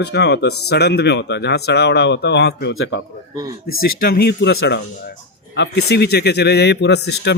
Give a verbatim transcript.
कुछ कहाँ होता है, सड़ंद में होता है, जहाँ सड़ा उड़ा होता है वहाँ पे होता है कॉकरोच। सिस्टम ही पूरा सड़ा हुआ है। आप किसी भी जगह चले जाइए, पूरा सिस्टम